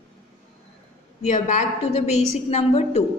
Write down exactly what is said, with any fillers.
We are back to the basic number two.